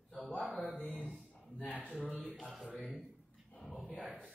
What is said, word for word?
So what are these naturally occurring opiates?